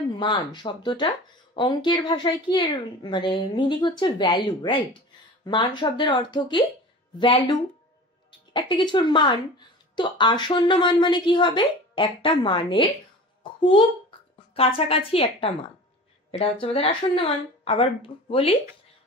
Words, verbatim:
মান শব্দটা অঙ্কের ভাষায় কি এর মানে মিনিং হচ্ছে ভ্যালু, রাইট? মান শব্দের অর্থ কি? ভ্যালু, একটা কিছুর মান। তো আসন্ন মান মানে কি হবে? একটা মানের খুব কাছাকাছি একটা মান, এটা হচ্ছে আমাদের আসন্ন মান। আবার বলি,